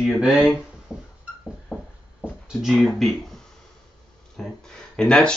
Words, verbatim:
G of A to G of B. Okay? And that's